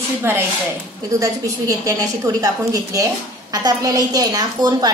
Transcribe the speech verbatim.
भरायचं आहे. ते दुधाची पिशवी घेतली आणि अशी थोडी कापून घेतली आहे. आता आपल्याला इथे आहे ना कोन